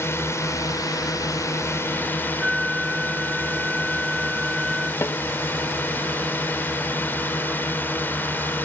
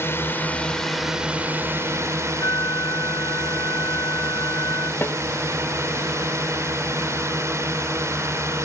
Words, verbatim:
(no speech)